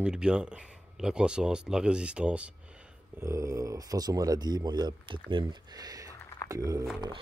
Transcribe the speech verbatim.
Le bien, la croissance, la résistance euh, face aux maladies. Bon, il y a peut-être même que